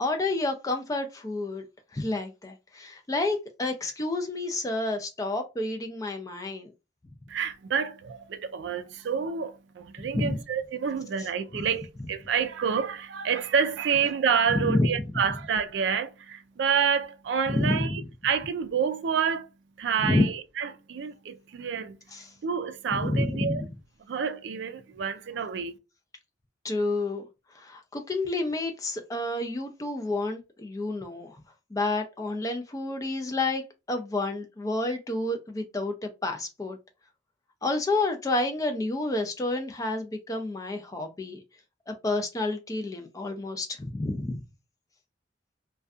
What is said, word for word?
Order your comfort food like that. Like, excuse me, sir, stop reading my mind. but but also ordering gives us, you know, variety. Like if I cook, it's the same dal, roti, and pasta again. But online, I can go for Thai and even Italian to South Indian, or even once in a week. True. Cooking limits uh, you to want, you know. But online food is like a one world tour without a passport. Also, trying a new restaurant has become my hobby, a personality limb almost.